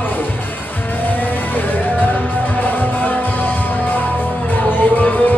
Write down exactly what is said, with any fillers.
(no speech)